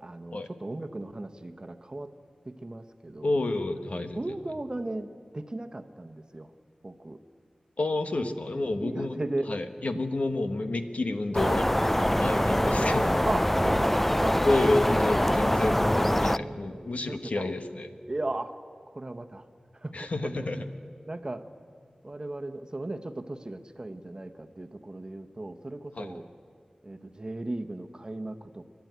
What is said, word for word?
あのはい。ちょっと音楽の話から変わってきますけど、おー、はい、全然。運動がね、できなかったんですよ、僕。ああ、そうですか。もう僕も、苦手で。はい。いや、僕ももうめめっきり運動に前向きですけど、あ、そうなんですか。全然そんな、はい。もうむしろ嫌いですね。いやー、これはまたなんか我々のそのねちょっと年が近いんじゃないかっていうところで言うと、それこはい。そ、えーと、J リーグの開幕と